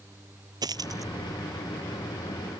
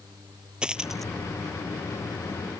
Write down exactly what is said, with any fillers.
(no speech)